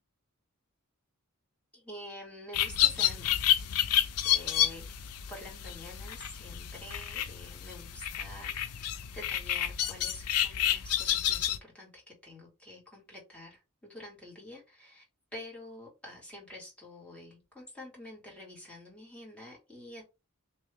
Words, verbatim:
Eh, me gusta hacer, eh, por las mañanas siempre eh, me gusta detallar cuáles son las cosas más importantes que tengo que completar durante el día, pero ah, siempre estoy constantemente revisando mi agenda y